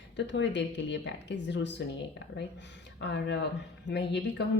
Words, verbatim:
तो थोड़ी देर के लिए बैठ के ज़रूर सुनिएगा, राइट। और uh, मैं ये भी कहूँ